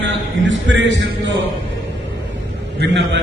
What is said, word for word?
inspiration లో విన్న